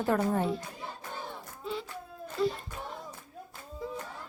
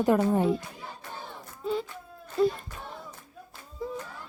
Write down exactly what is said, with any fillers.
തുടങ്ങായി.